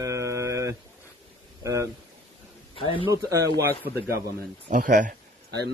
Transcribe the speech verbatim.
Uh, uh, I am not uh, work for the government. Okay.